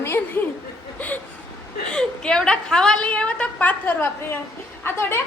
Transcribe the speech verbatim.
કેવડા ખાવા લઈ આવ્યા તો પાથરવા પ્રિયા આ તો